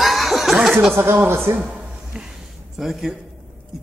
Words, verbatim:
No, si lo sacamos recién. ¿Sabes qué?